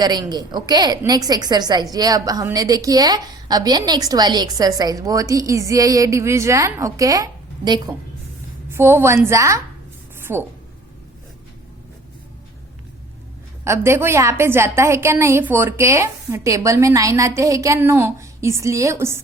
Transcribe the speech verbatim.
करेंगे। Okay, next exercise ये अब हमने देखी है, अब ये नेक्स्ट वाली एक्सरसाइज बहुत ही इजी है ये डिवीजन। ओके, देखो फोर वन जा फोर। अब देखो यहाँ पे जाता है क्या नहीं, फोर के टेबल में नाइन आते हैं क्या, नो, इसलिए उस